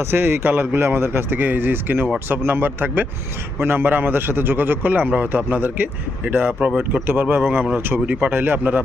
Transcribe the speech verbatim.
আছে এই কালারগুলো আমাদের কাছ থেকে এই যে স্ক্রিনে হোয়াটসঅ্যাপ নাম্বার থাকবে, ওই নাম্বারে আমাদের সাথে যোগাযোগ করলে আমরা হয়তো আপনাদেরকে এটা প্রোভাইড করতে পারবো এবং আমরা ছবিটি পাঠাইলে আপনারা